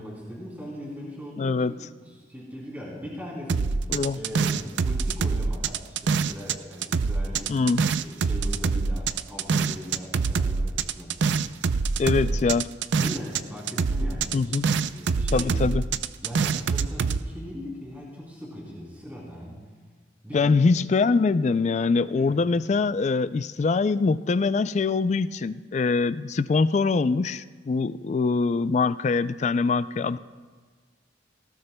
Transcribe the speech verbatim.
istedim. Sen de izlemiş olduğun evet. Keyifli galiba. Bir tanesi e, politik oylama. İşte, İsrail'in hmm. şeyleriyle, halklarıyla. Evet ya. Fark ettim yani. Hı hı. Tabii tabii. Ben hiç beğenmedim yani. Orada mesela e, İsrail muhtemelen şey olduğu için e, sponsor olmuş bu e, markaya, bir tane markaya.